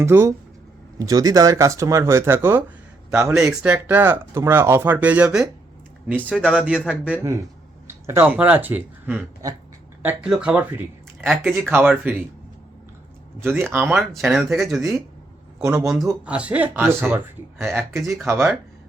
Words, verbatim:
বন্ধু যদি দাদার কাস্টমার হয়ে থাকো তাহলে এক্সট্রা একটা তোমরা অফার পেয়ে যাবে, নিশ্চয়ই দাদা দিয়ে থাকবে। হুম একটা অফার আছে, হুম এক কিলো খাবার ফ্রি, এক কেজি খাবার ফ্রি যদি আমার চ্যানেল থেকে যদি কোনো বন্ধু আসে, খাবার ফ্রি। হ্যাঁ এক কেজি খাবার